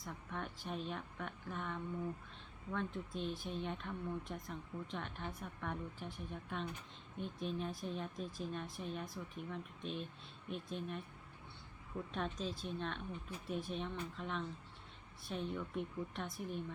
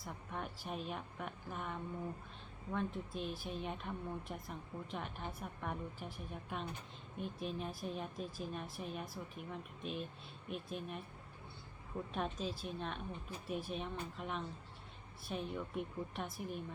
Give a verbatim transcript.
สัพพะชัยยะปะลาโมวันตุเตชัยยะธัมโมจะสังโฆจะทัสสะปารุจะชัยยะกังเอเจนะชัยยะเตเจนะชัยยะโสธิวันตุเตเอเจนะพุทธะเตเจนะโหตุเตชัยยะมังคลังชัยโยปิพุทธะสิริ